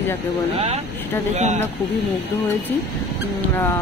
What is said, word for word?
যাকে বলে সেটা দেখে আমরা খুবই মুগ্ধ হয়েছি।